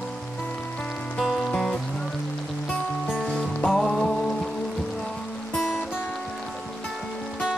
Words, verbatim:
(no speech)